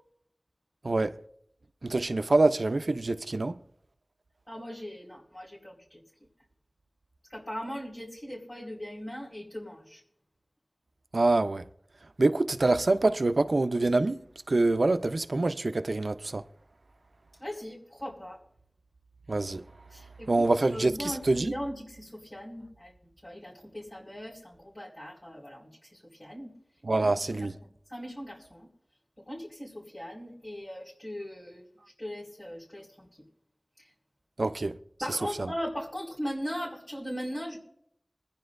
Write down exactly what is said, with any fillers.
Ouais. Mais toi, tu es une fada, tu n'as jamais fait du jet ski, non? Ah, moi j'ai. Non, moi j'ai peur du jet ski. Parce qu'apparemment, le jet ski, des fois, il devient humain et il te mange. Ah ouais. Mais écoute, t'as l'air sympa, tu veux pas qu'on devienne amis? Parce que voilà, t'as vu, c'est pas moi, j'ai tué Katerina, tout ça. Vas-y, pourquoi pas. Vas-y. Bon, on va Écoute, faire du euh, jet ski, ça viens, te dit? viens, on dit que c'est Sofiane. Elle, tu vois, il a trompé sa meuf, c'est un gros bâtard. Euh, voilà, on dit que c'est Sofiane. Et Voilà, c'est lui. c'est un méchant garçon. Donc on dit que c'est Sofiane et euh, je te, je te laisse, euh, je te laisse tranquille. Ok, c'est Par contre, Sofiane. ah, par contre, maintenant, à partir de maintenant, je